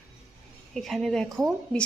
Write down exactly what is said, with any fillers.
এখানে দেখো